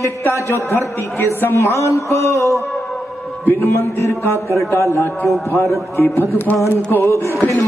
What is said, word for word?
टिक्का जो धरती के सम्मान को बिन मंदिर का कर डाला क्यों भारत के भगवान को। बिन